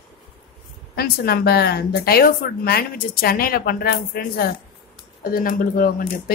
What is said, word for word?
Friends நம்ம இந்த Daewoo food manufacture சென்னையில் பண்ணுறாங்க ஃப்ரெண்ட்ஸ். அது நம்மளுக்கு கொஞ்சம்